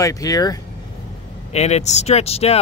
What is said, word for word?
pipe here, and it's stretched out.